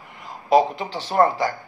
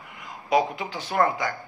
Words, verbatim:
oo kutubta sunanta